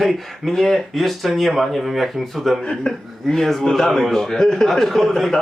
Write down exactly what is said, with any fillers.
Mnie jeszcze nie ma, nie wiem jakim cudem nie złożyło się. Aczkolwiek